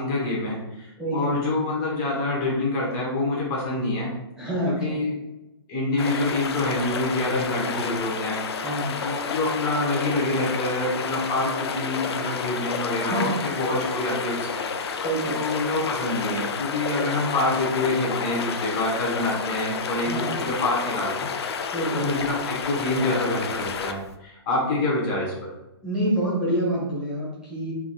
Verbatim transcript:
का गेम है सही कह और रहे हैं। जो मतलब ज़्यादा ड्रिबलिंग करता है वो मुझे पसंद नहीं है, हाँ, क्योंकि अच्छा। इंडिविजुअल गेम तो है नहीं, वो ज़्यादा स्लैग फोकस्ड होता है हाँ। और जो अपना लगी-लगी रहता है, मतलब फास्ट अपनी मतलब ड्रिबलिंग वगैरह हाँ। उसमें फोकस खो जाती है उसकी, सही कह तो रहे हैं। मुझे वो पसंद नहीं है। क्योंकि अगर हम पास देते हुए खेलते हैं एक-दूसरे को, टच बनाते हैं और एक-दूसरे हाँ। को पास निकालते हैं, सही तो कह रहे मुझे हैं। लगता है कि वो गेम ज़्यादा बेहतर लगता है। आपके क्या विचार है इस पर? नहीं, बहुत बढ़िया बात बोले आप कि